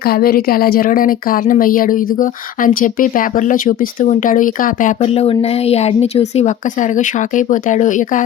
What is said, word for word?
కావేరికి అలా జరగడానికి కారణమయ్యాడు ఇదిగో అని చెప్పి పేపర్లో చూపిస్తూ ఉంటాడు. ఇక ఆ పేపర్లో ఉన్న యాడ్ని చూసి ఒక్కసారిగా షాక్ అయిపోతాడు. ఇక